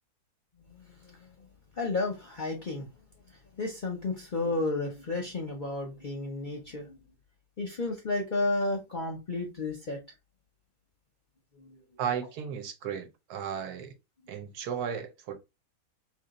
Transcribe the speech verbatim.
I love hiking. There's something so refreshing about being in nature. It feels like a complete reset. Hiking is great. I enjoy